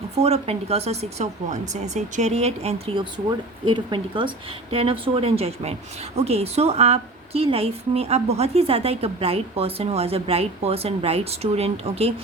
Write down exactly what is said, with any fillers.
Four of Pentacles or Six of Wands. I say Chariot and Three of Swords, Eight of Pentacles, Ten of Swords and Judgment. Okay, so आप की life में आप बहुत ही ज़्यादा एक bright person हो, as a bright person, bright student. Okay,